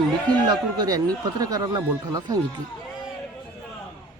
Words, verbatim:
निखिल लातूरकर यांनी पत्रकारांना बोलताना सांगितले.